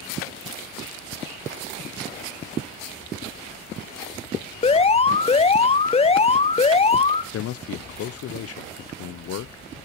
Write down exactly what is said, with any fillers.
There must be a close relation between work